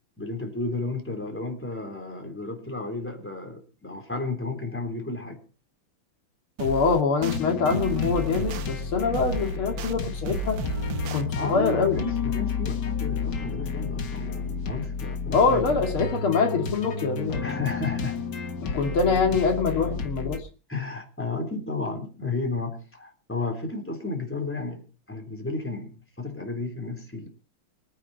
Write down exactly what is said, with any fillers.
باللي انت بتقوله ده، لو انت لو انت جربت تلعب عليه، لا ده ده هو فعلا انت ممكن تعمل بيه كل حاجه. هو اه هو انا سمعت عنه ان هو جامد، بس انا بقى زي ما كده كنت ساعتها كنت صغير قوي. ما كانش فيه وقتها كده اصلا، بلاش برضه اصلا. اه لا لا ساعتها كان معايا تليفون نوكيا كده. كنت انا يعني اجمد واحد في المدرسه. اه اكيد طبعا، هي نوع. هو فكره اصلا الجيتار ده، يعني انا بالنسبه لي كان في فتره اعدادي كان نفسي